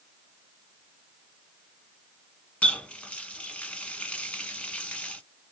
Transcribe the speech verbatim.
(no speech)